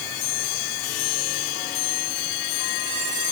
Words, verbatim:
(no speech)